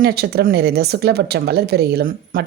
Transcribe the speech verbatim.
நட்சத்திரம் நிறைந்த சுக்லபட்சம் வளர்பிறையிலும்